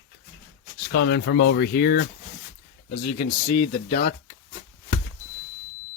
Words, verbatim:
It's coming from over here. As you can see, the duct